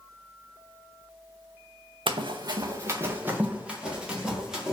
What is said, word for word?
(no speech)